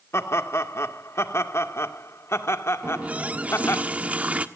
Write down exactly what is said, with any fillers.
(no speech)